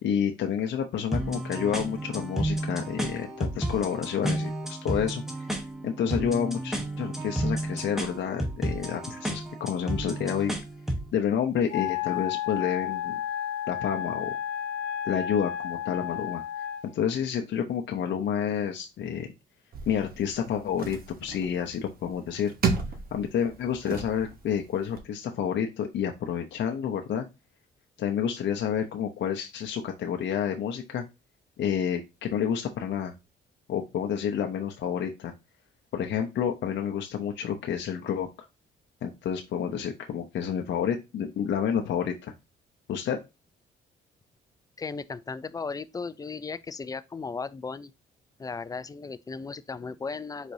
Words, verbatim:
y también es una persona como que ha ayudado mucho la música, eh, tantas colaboraciones y pues todo eso. Entonces ha ayudado mucho a orquestas a crecer, ¿verdad? Eh, artistas que conocemos al día de hoy de renombre, eh, tal vez pues le den la fama o la ayuda como tal a Maluma. Entonces sí siento yo como que Maluma es eh, mi artista favorito, si así lo podemos decir. A mí también me gustaría saber eh, cuál es su artista favorito y aprovechando, ¿verdad? También me gustaría saber como cuál es su categoría de música eh, que no le gusta para nada, o podemos decir la menos favorita. Por ejemplo, a mí no me gusta mucho lo que es el rock, entonces podemos decir como que esa es mi favorita, la menos favorita. ¿Usted? Que mi cantante favorito yo diría que sería como Bad Bunny. La verdad siento que tiene música muy buena, lo